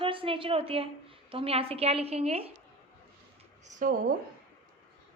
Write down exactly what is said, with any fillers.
First nature होती है। तो हम यहाँ से क्या लिखेंगे, सो